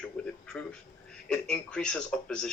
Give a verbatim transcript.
would improve. It increases opposition